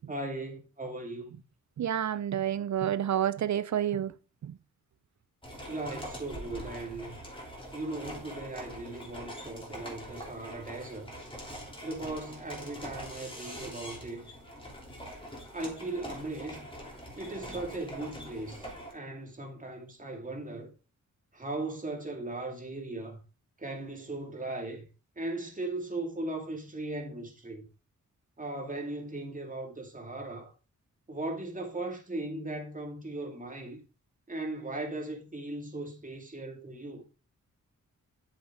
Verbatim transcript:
Hi, how are you? Yeah, I'm doing good. How was the day for you? Yeah, it's so good. And you know, today I really want to talk about the Sahara Desert because every time I read about it, I feel amazed. It is such a huge place, and sometimes I wonder how such a large area can be so dry and still so full of history and mystery. Uh, when you think about the Sahara, what is the first thing that comes to your mind and why does it feel so special to you?